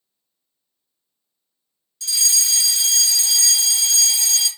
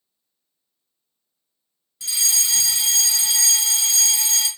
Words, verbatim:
(no speech)